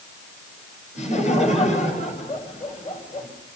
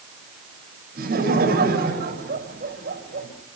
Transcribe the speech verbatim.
(no speech)